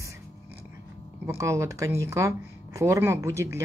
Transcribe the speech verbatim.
бокала от коньяка. Форма будет для